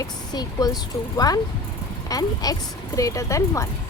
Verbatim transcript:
x equals to one and x greater than one.